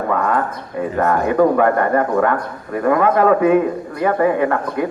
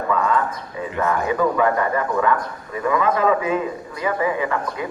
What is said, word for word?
Pak, ya itu membacanya kurang. Memang kalau dilihat ya enak begitu.